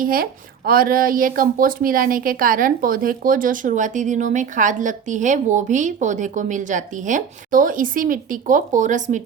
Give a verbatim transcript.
है और ये कंपोस्ट मिलाने के कारण पौधे को जो शुरुआती दिनों में खाद लगती है वो भी पौधे को मिल जाती है। तो इसी मिट्टी को पोरस मिट्टी